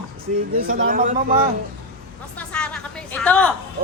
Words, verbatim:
Sige, salamat mama. Basta Sara kami. Ito!